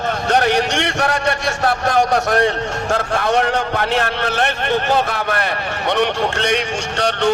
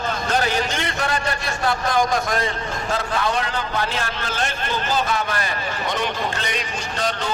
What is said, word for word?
जर हिंदवी स्वराज्याची स्थापना होत असेल तर कावळलं पाणी आणणं लय सोपं काम आहे. म्हणून कुठलेही बुस्टर